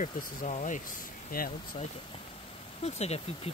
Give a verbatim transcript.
If this is all ice. Yeah, it looks like it. Looks like a few people